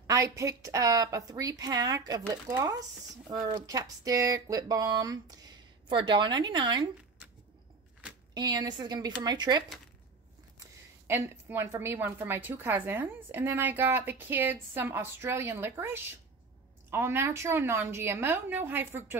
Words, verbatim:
I picked up a three pack of lip gloss or chapstick, lip balm for a dollar ninety-nine. And this is going to be for my trip. And one for me, one for my two cousins. And then I got the kids some Australian licorice. All natural, non G M O, no high fructose